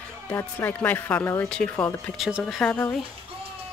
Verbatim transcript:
That's like my family tree for all the pictures of the family.